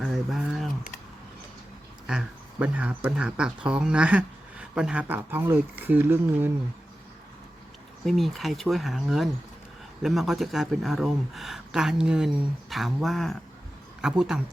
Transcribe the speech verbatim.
อะไรบ้างอ่ะปัญหาปัญหาปากท้องนะปัญหาปากท้องเลยคือเรื่องเงินไม่มีใครช่วยหาเงินแล้วมันก็จะกลายเป็นอารมณ์การเงินถามว่าเอาพูดตาม